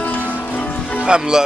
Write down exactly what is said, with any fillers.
I'm loving